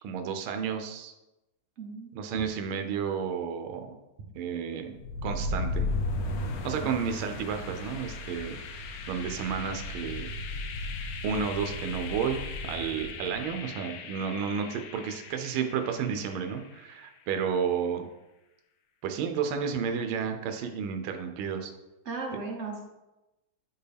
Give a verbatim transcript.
como dos años, Mm. dos años y medio eh, constante. O sea, con mis altibajos, ¿no? Este, donde semanas que una o dos que no voy al, al año, o sea, no, no, no, te- porque casi siempre pasa en diciembre, ¿no? Pero, pues sí, dos años y medio ya casi ininterrumpidos. Ah, De- bueno.